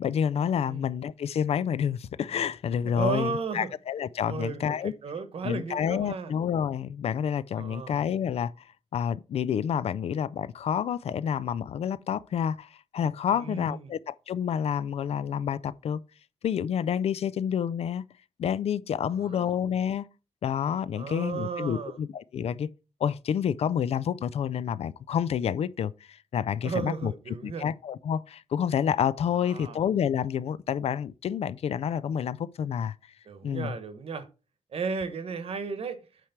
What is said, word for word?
Bạn chỉ cần nói là "Mình đang đi xe máy ngoài đường" là được rồi. Bạn có Ờ! thể là chọn những Ôi, cực cái kỳ tốt, quá là những nghiêm cái khắc á ha! đúng rồi, bạn có thể là chọn những Ờ. cái, gọi là, ờ, địa điểm mà bạn nghĩ là bạn khó có thể nào mà mở cái laptop ra, hay là khó thể nào có Ừm. thể tập trung mà làm, gọi là, làm bài tập được. Ví dụ như là đang đi xe trên đường nè, đang đi chợ mua À. đồ nè, đó, những cái những cái địa điểm Ờ! như vậy thì bạn kia ôi, chính vì có mười lăm phút nữa thôi nên mà bạn cũng không thể giải quyết được, là bạn kia phải bắt buộc tìm Đúng người khác rồi. thôi, đúng hông? Cũng không thể là, ờ, thôi thì À. tối về làm giùm tại vì bạn chính bạn kia đã nói là có mười lăm phút thôi mà. Đúng Ừm. nha, đúng nha. Ê, cái này hay đấy!